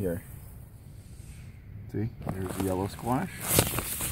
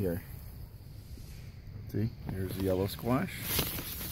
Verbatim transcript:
Here. See, there's the yellow squash.